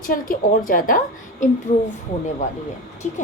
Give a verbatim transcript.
चल के और ज़्यादा इम्प्रूव होने वाली है। ठीक है,